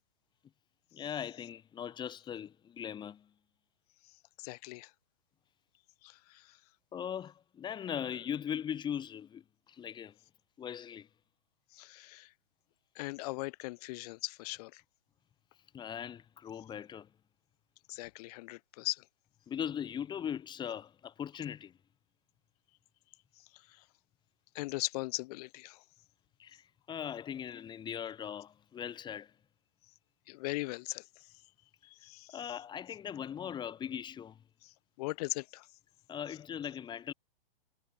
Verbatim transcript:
Yeah, I think not just the glamour. Exactly. Uh, then uh, youth will be choose uh, like uh, wisely, And avoid confusions for sure. and grow better Exactly, one hundred percent. because the YouTube it's uh, opportunity. And responsibility. Uh, I think in India, uh, well said. Very well said. Uh, I think the one more uh, big issue. What is it? Uh, it's uh, like a mental.